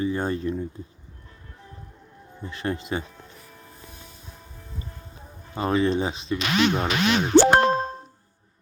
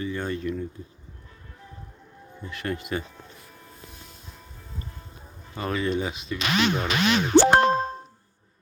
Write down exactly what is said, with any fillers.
Yay günüdür. Yaşanklar. Ağ yeləsti bütün qarı ərib.